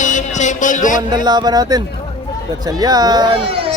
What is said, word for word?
Gumanda laban natin. Gatsalyan.